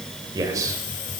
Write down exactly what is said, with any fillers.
Yes.